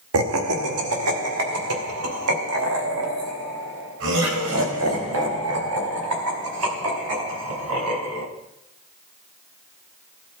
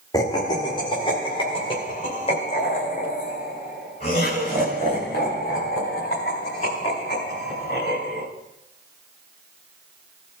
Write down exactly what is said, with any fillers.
(no speech)